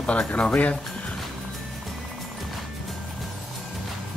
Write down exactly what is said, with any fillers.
para que lo vean.